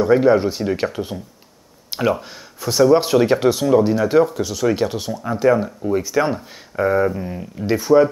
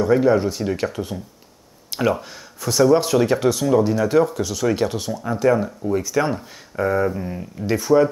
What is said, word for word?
Le réglage aussi de cartes son. Alors, il faut savoir sur des cartes son d'ordinateur, que ce soit des cartes son internes ou externes, euh, des fois